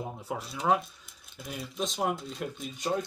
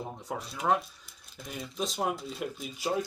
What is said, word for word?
along the front and the right. And then this one we have the Joker